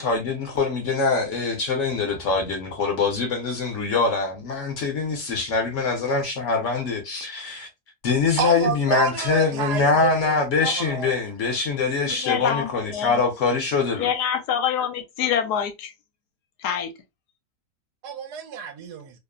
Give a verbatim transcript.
تارگت میخوره میگه نه اه، چرا این داره تارگت میخوره، بازی رو بندازیم رو یارم. منطقی نیستش. نوید به نظرم شهرونده. دنیز رای بی منطق. نه نه بشین بین بشین، داری یه اشتباه میکنی، لحظه خرابکاری شده یه رو. لحظه آقای امید زیر مایک تایید. آقا من نوید رو